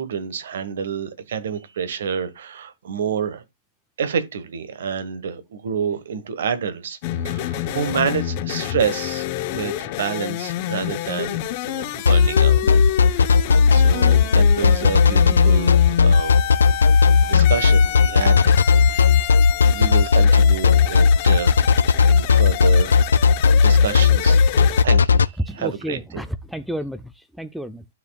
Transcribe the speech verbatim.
students handle academic pressure more effectively and grow into adults who manage stress with balance rather than burning out. So that was a beautiful uh, discussion we had. We will continue with uh, further discussions. Thank you. Have a Okay. great day. Thank you very much. Thank you very much.